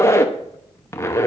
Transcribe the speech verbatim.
(no speech)